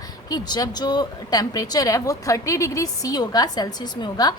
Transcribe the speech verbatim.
कि जब जो टेम्परेचर है वो थर्टी डिग्री सी होगा, सेल्सियस में होगा,